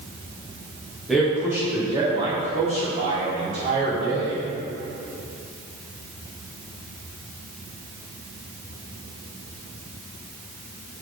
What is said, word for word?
They have pushed the deadline closer by an entire day.